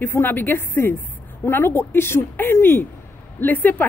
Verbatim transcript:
if una be get sense, una no go issue any laissez-passer